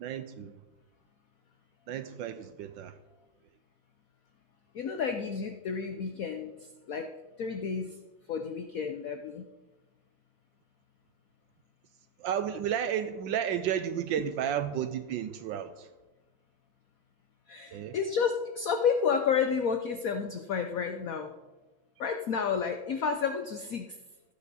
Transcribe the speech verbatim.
Nine to nine to five is better. You know that gives you three weekends, like three days for the weekend, Abby. Uh, will, will I en- will I enjoy the weekend if I have body pain throughout? Eh? It's just some people are currently working seven to five right now. Right now, like if I seven to six.